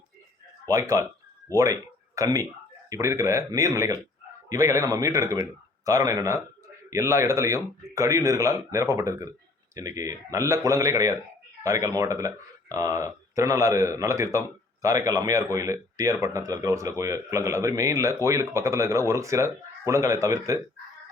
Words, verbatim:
வாய்க்கால், ஓடை, கன்னி இப்படி இருக்கிற நீர்நிலைகள் இவைகளை நம்ம மீட்டெடுக்க வேண்டும். காரணம் என்னன்னா, எல்லா இடத்துலையும் கழிவு நீர்களால் நிரப்பப்பட்டிருக்குது. இன்னைக்கு நல்ல குளங்களே கிடையாது. காரைக்கால் மாவட்டத்தில் திருநள்ளாறு நலத்தீர்த்தம், காரைக்கால் அம்மையார் கோயில், டிஆர் பட்டணத்தில் இருக்கிற ஒரு சில கோயில் குளங்கள், அது மாதிரி மெயினில் கோயிலுக்கு பக்கத்தில் இருக்கிற ஒரு சில குளங்களை தவிர்த்து